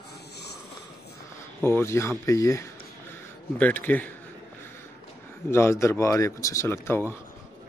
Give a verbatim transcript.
और यहाँ पे ये बैठ के राज दरबार या कुछ ऐसा लगता होगा।